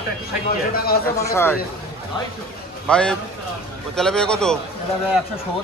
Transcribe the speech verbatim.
একশো ষাট ভাই তেলাপিয়া কত? একশো